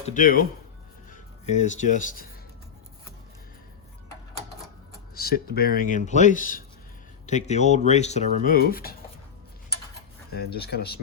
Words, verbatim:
to do is just sit the bearing in place, take the old race that I removed, and just kind of